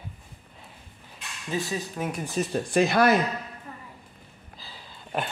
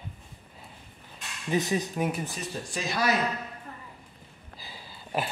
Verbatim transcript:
This is Lincoln's sister. Say hi.